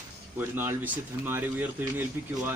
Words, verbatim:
ഒരു നാൾ വിശുദ്ധന്മാരെ ഉയർത്തെഴുന്നേൽപ്പിക്കുവാൻ